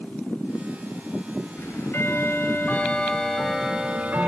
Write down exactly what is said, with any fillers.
(no speech)